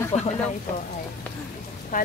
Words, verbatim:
Hello po.